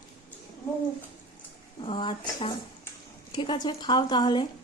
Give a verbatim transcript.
ও আচ্ছা, ঠিক আছে, খাও তাহলে।